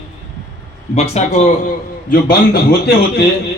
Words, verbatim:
बक्सा को जो बंद होते होते